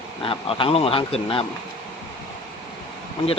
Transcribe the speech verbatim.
นะครับเอาทั้งลงเอาทั้งขึ้นนะครับมันจะ